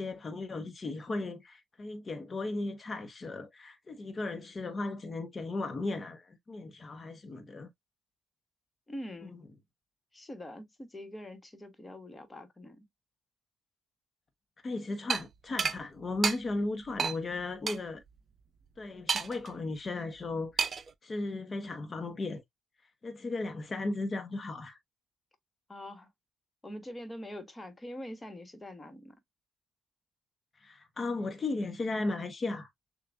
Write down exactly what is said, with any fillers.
些朋友一起会可以点多一些菜色，自己一个人吃的话，你只能点一碗面啊，面条还是什么的。嗯，嗯，是的，自己一个人吃就比较无聊吧，可能。可以吃串串串，我蛮喜欢撸串的，我觉得那个对小胃口的女生来说是非常方便，就吃个两三只这样就好了。啊，我们这边都没有串，可以问一下你是在哪里吗？啊，我的地点是在马来西亚。